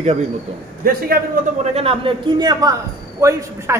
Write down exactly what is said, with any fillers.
গাভীর মতো দেশি গাভীর মতো মনে করেন আপনি কিনে ওই